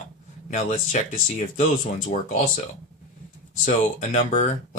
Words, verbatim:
Now let's check to see if those ones work also. So a number